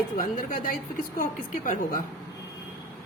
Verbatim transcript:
अंदर का दायित्व किसको किसके पर होगा?